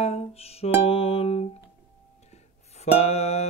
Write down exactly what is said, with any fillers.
sol, fa.